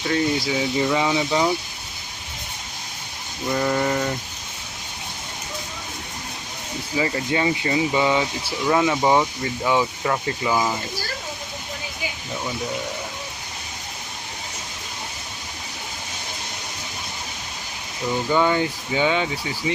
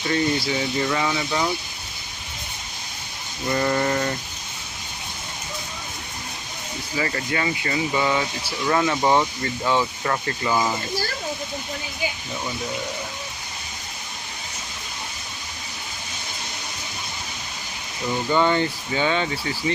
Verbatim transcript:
Three is uh, the roundabout where it's like a junction, but it's a roundabout without traffic lights. That one there. So guys, yeah, this is